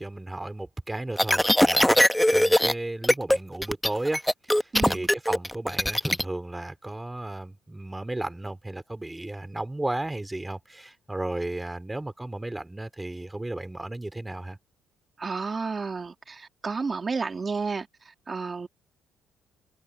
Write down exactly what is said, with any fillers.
Cho mình hỏi một cái nữa thôi, là cái lúc mà bạn ngủ buổi tối á, Ừm. thì cái phòng của bạn á thường thường là có, a, mở máy lạnh hông? Hay là có bị, à, nóng quá hay gì hông? Rồi, à, nếu mà có mở máy lạnh á thì không biết là bạn mở nó như thế nào ha? À, có mở máy lạnh nha. Ờ.